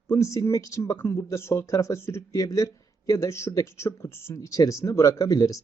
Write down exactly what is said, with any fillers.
Bunu silmek için bakın burada sol tarafa sürükleyebilir ya da şuradaki çöp kutusunun içerisine bırakabiliriz.